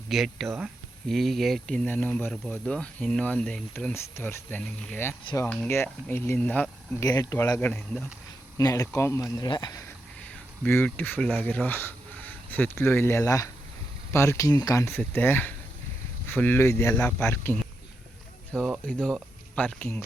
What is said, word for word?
Gate. ಈ ಗೇಟಿಂದನೂ ಬರ್ಬೋದು. ಇನ್ನೂ ಒಂದು ಎಂಟ್ರೆನ್ಸ್ ತೋರಿಸ್ದೆ ನಿಮಗೆ. ಸೊ ಹಂಗೆ ಇಲ್ಲಿಂದ ಗೇಟ್ ಒಳಗಡೆಯಿಂದ ನಡ್ಕೊಂಬಂದರೆ ಬ್ಯೂಟಿಫುಲ್ ಆಗಿರೋ ಸುತ್ತಲೂ ಇಲ್ಲೆಲ್ಲ ಪಾರ್ಕಿಂಗ್ ಕಾಣಿಸುತ್ತೆ. ಫುಲ್ಲು ಇದೆಲ್ಲ ಪಾರ್ಕಿಂಗ್. ಸೊ ಇದು ಪಾರ್ಕಿಂಗ್.